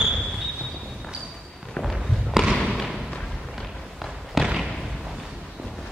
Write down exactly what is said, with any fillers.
(no speech)